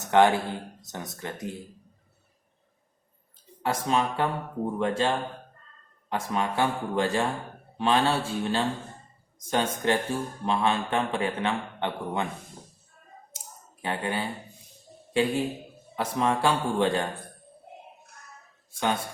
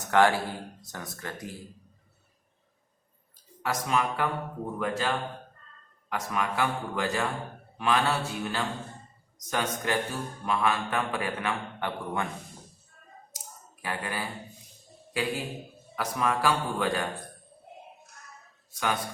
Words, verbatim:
संस्कार ही संस्कृति है। अस्माकं पूर्वजा अस्माकं पूर्वजा मानव जीवनं संस्कृतु महानतम प्रयत्नम अकुर्वन्। क्या करें? कहेगी अस्माकं पूर्वजा संस्कृत